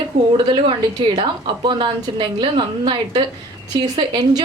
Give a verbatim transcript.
കൂടുതൽ ക്വാണ്ടിറ്റി ഇടാം. അപ്പോൾ എന്താണെന്ന് വെച്ചിട്ടുണ്ടെങ്കിൽ നന്നായിട്ട് ചീസ് എൻജോയ്